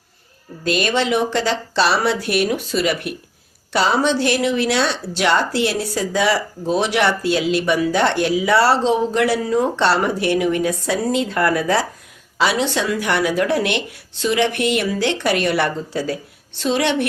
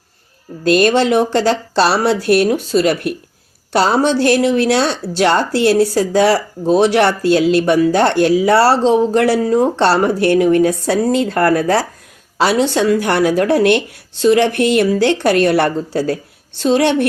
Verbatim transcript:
ದೇವಲೋಕದ ಕಾಮಧೇನು ಸುರಭಿ. ಕಾಮಧೇನುವಿನ ಜಾತಿ ಎನಿಸಿದ ಗೋಜಾತಿಯಲ್ಲಿ ಬಂದ ಎಲ್ಲ ಗೋವುಗಳನ್ನೂ ಕಾಮಧೇನುವಿನ ಸನ್ನಿಧಾನದ ಅನುಸಂಧಾನದೊಡನೆ ಸುರಭಿ ಎಂದೇ ಕರೆಯಲಾಗುತ್ತದೆ. ಸುರಭಿ